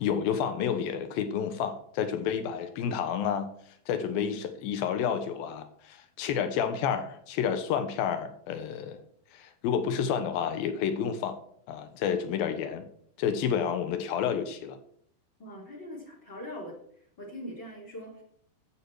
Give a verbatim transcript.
有就放，没有也可以不用放。再准备一把冰糖啊，再准备一勺一勺料酒啊，切点姜片儿，切点蒜片儿。呃，如果不吃蒜的话，也可以不用放啊。再准备点盐，这基本上我们的调料就齐了。哦，它这个调调料我，我听你这样一说，